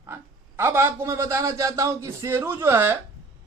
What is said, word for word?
अब आपको मैं बताना चाहता हूं कि शेरू जो है